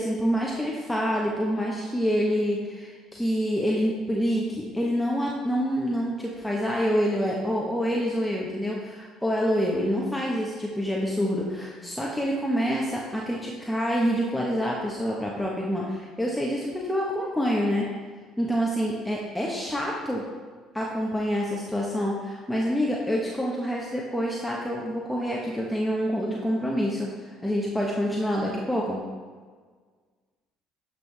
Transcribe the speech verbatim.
assim, por mais que ele fale, por mais que ele que ele implique, ele não, não, não tipo, faz ah, eu, ele, ou, ou eles ou eu, entendeu? Ou ela ou eu, ele não faz esse tipo de absurdo, só que ele começa a criticar e ridicularizar a pessoa para a própria irmã. Eu sei disso porque eu acompanho, né? Então, assim, é, é chato acompanhar essa situação, mas amiga, eu te conto o resto depois, tá? Que eu vou correr aqui, que eu tenho um outro compromisso. A gente pode continuar daqui a pouco?